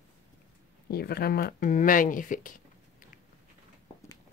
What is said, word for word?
Il est vraiment magnifique.